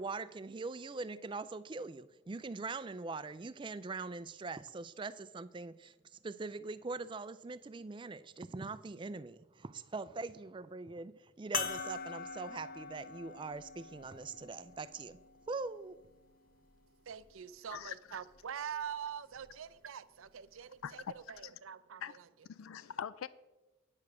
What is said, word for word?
Water can heal you and it can also kill you. You can drown in water. You can drown in stress. So stress is something, specifically cortisol, is meant to be managed. It's not the enemy. So thank you for bringing, you know, this up. And I'm so happy that you are speaking on this today. Back to you. Woo! Thank you so much. Wow. So Jenny next. Okay, Jenny, take it away. But I'll comment on you. Okay.